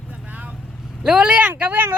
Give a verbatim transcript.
รู้เรื่องกระเบื้อง